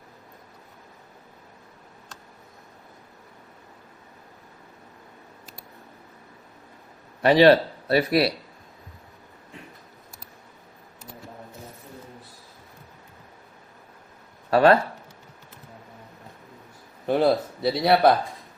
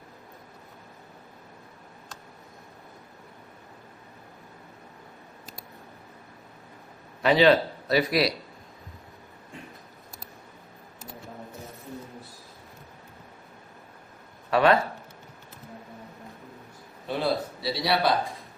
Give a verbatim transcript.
Lanjut, Rifki. Apa? Lulus. Jadinya apa?